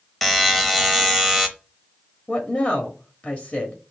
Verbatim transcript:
"What now?" I said.